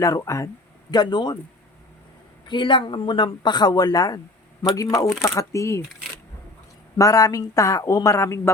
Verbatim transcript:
laruan. Ganon. Kailangan mo ng pakawalan. Maging mautak-ati. Maraming tao, maraming